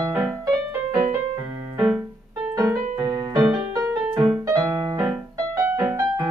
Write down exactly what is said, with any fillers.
(no speech)